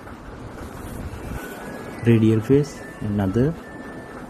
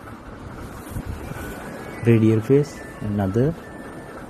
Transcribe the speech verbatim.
radial face, another